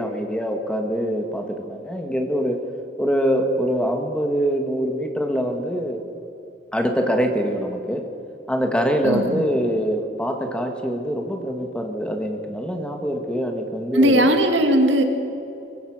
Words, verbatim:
அமைதியாக உட்காந்து பார்த்துட்டு இருந்தாங்க. இங்கேருந்து ஒரு ஒரு ஒரு ஐம்பது நூறு மீட்டரில் வந்து அடுத்த கரை தெரியும் நமக்கு. அந்த கரையில வந்து ம். பார்த்த காட்சி வந்து ரொம்ப பிரமிப்பா இருந்தது. அது எனக்கு நல்லா ஞாபகம் இருக்கு. அன்னைக்கு வந்து அந்த யானைகள் வந்து